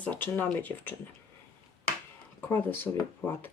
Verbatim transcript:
Zaczynamy, dziewczyny. Kładę sobie płatki.